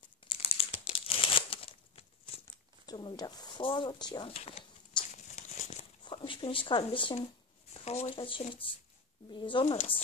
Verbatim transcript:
So, mal wieder vorsortieren. Freut mich, bin ich gerade ein bisschen traurig, dass ich hier nichts Besonderes